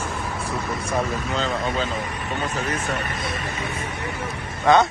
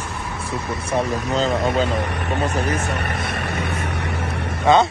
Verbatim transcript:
Sucursales nuevas, o bueno, ¿cómo se dice? ¿Ah?